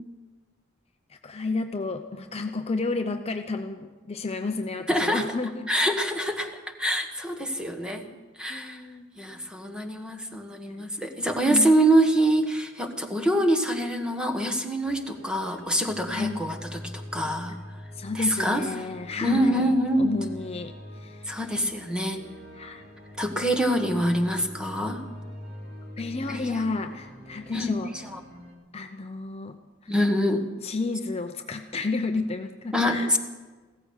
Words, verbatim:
宅配だと、まあ、韓国料理ばっかり頼んでしまいますね、私は。そうですよね。うん。いや、そうなります、そうなります。じゃあ、お休みの日、いやじゃあお料理されるのはお休みの日とか、お仕事が早く終わった時とかそうですですか？ね。うんうんはい。うん。主に。そうですよね。得意料理はありますか？得意料理は、なんでしょう。あのーうんうん。チーズを使った料理と言いますか。あ、